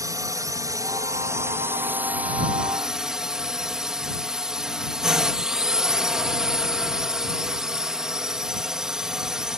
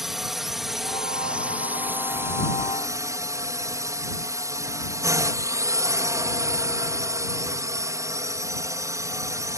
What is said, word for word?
(no speech)